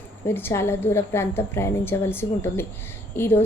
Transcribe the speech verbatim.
మీరు చాలా దూర ప్రాంతం ప్రయాణించవలసి ఉంటుంది. ఈరోజు